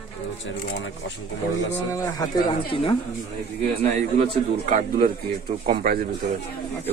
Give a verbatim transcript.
অনেক অসংখ্য মডেল আছে। হাতের আংটি না, এদিকে না, এইগুলো হচ্ছে দুল, কাঠ দুল আর কি, একটু কম প্রাইসের ভিতরে।